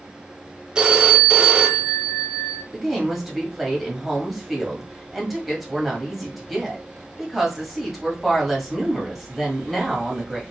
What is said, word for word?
The game was to be played in Holmes Field, and tickets were not easy to get because the seats were far less numerous than now on the great